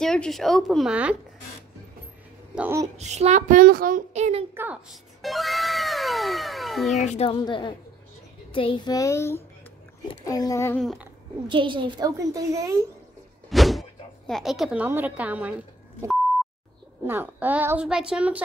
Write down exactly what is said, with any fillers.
deurtjes openmaak, dan slapen hun gewoon in een kast. Hier is dan de tv. En um, Jason heeft ook een tv. Ja, ik heb een andere kamer. Nou, uh, als we bij het zwembad zijn.